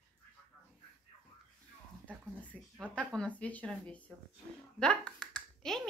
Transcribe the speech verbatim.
Вот так у нас, вот так у нас вечером весело. Да, Эми?